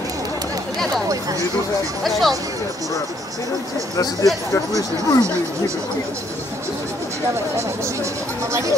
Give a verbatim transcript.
Рядом. Пошел. Наши детки как вышли. Давай, давай, держи. Молодец.